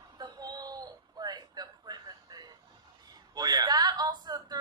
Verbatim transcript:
The whole, like, the appointment thing. Well, yeah. That also